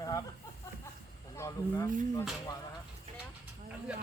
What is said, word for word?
ครับผมรอลุงนะรอจังหวะนะฮะ